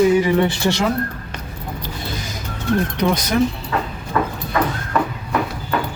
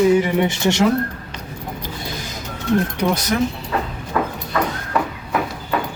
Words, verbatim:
এই railway station দেখতে পাচ্ছেন।